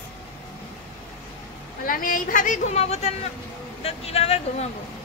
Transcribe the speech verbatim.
বলে আমি এইভাবেই ঘুমাবো, তো কিভাবে ঘুমাবো?